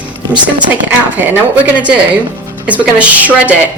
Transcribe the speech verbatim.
I'm just going to take it out of here. Now what we're going to do is we're going to shred it.